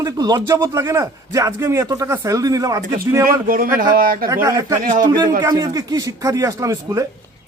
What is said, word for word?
একটু লজ্জাবোধ লাগে না যে আজকে আমি এত টাকা স্যালারি নিলাম, আজকে দিনে আমার স্টুডেন্টকে আমি আজকে কি শিক্ষা দিয়ে আসলাম স্কুলে?